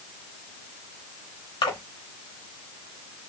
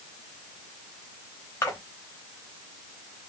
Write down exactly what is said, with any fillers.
(no speech)